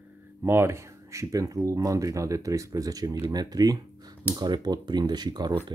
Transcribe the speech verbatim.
mari și pentru mandrina de treisprezece milimetri, în care pot prinde și carote